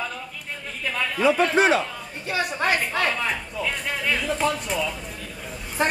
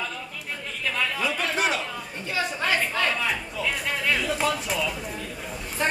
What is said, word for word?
Il n'en peut plus là.